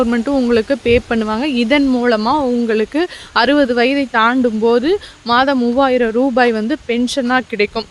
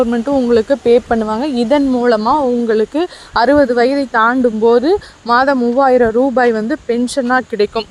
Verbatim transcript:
கவர்மெண்ட்டும் உங்களுக்கு பே பண்ணுவாங்க. இதன் மூலமாக உங்களுக்கு அறுபது வயதை தாண்டும் போது மாதம் மூவாயிரம் ரூபாய் வந்து பென்ஷனாக கிடைக்கும்.